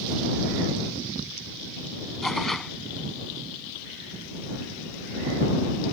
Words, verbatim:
(no speech)